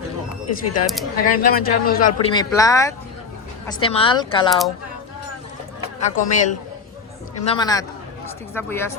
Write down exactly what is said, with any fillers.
És veritat. Acabem de menjar-nos el primer plat. Estem al Calau. A Comel. Hem demanat estics de pollastre.